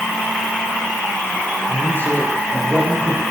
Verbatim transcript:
Niet zo,